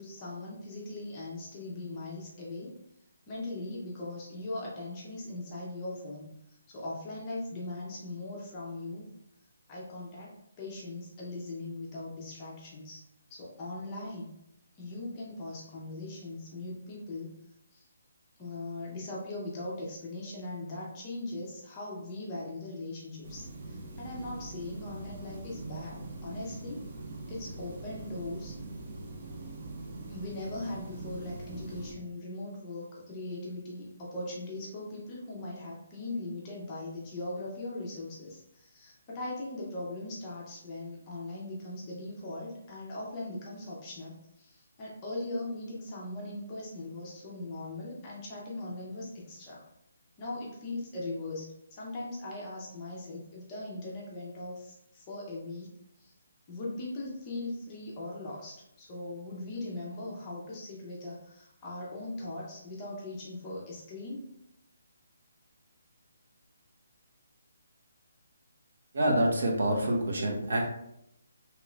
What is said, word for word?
someone physically and still be miles away mentally because your attention is inside your phone. So, offline life demands more from you: eye contact, patience, listening without distractions. So, online, you can pause conversations, mute people, uh, disappear without explanation, and that changes how we value the relationships. And I'm not saying online life is bad. Honestly, it's opened doors we never had before, like education, remote work, creativity, opportunities for people who might have been limited by the geography or resources. But I think the problem starts when online becomes the default and offline becomes optional. And earlier, meeting someone in person was so normal and chatting online was extra. Now it feels reversed. Sometimes I ask myself, if the internet went off for a week, would people feel free or lost? So, would we remember how to sit with uh, our own thoughts without reaching for a screen? Yeah, that's a powerful question. I,